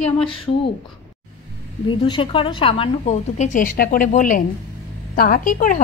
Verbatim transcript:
আমার সুখ। বিধুশেখরও সামান্য কৌতুকে চেষ্টা করে বললেন, তা কি করে